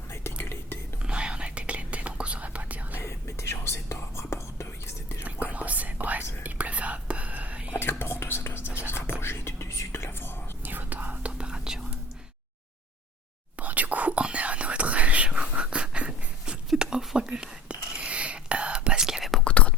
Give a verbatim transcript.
On a été que l'été. Donc... Ouais, on a été que l'été, donc on saurait pas dire. Mais, mais déjà en septembre, à Porto, c'était déjà il moins commençait, bon. Ouais, il pleuvait un peu. On va dire Porto, ça doit, ça doit se rapprocher du, du sud de la France. Niveau de température. Bon, du coup, on est un autre jour. Ça fait trois fois que je l'ai dit. Euh, parce qu'il y avait beaucoup trop de